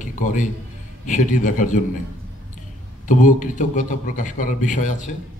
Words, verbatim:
কি করে সেটি দেখার জন্যে। তবুও কৃতজ্ঞতা প্রকাশ করার বিষয় আছে।